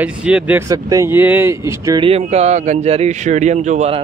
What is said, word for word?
ये देख सकते हैं ये स्टेडियम का, गंजारी स्टेडियम जो वाराणसी